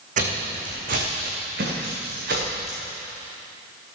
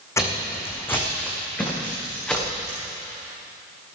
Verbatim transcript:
(no speech)